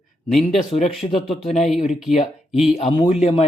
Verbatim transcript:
നിന്റെ സുരക്ഷിതത്വത്തിനായി ഒരുക്കിയ ഈ അമൂല്യമായ